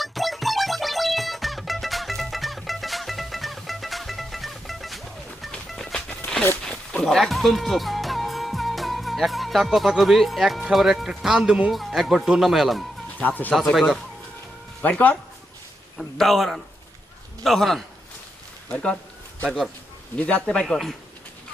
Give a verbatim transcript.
একদম চুপ। একটা কথা কবি, এক খাবার একটা টান দিমু, একবার তোর নামে এলাম। বাইর কর, দাও হারান, দাও হারান, বাইর কর, বাইর কর, নিজে হাতে বাইর কর।